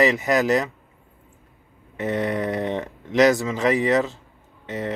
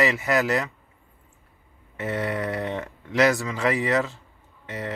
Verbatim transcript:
هاي الحالة آه لازم نغير آه